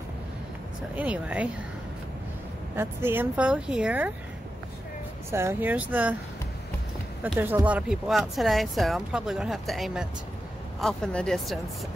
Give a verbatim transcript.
So anyway, that's the info here. So here's the, but there's a lot of people out today, so I'm probably gonna have to aim it off in the distance